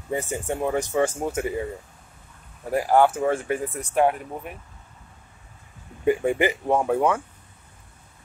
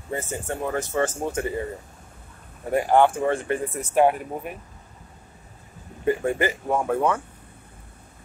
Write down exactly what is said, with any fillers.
when Saint Saint Motors first moved to the area. And then afterwards, the businesses started moving bit by bit, one by one.